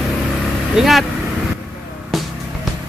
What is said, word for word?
Ingat.